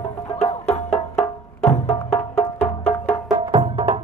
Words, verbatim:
(no speech)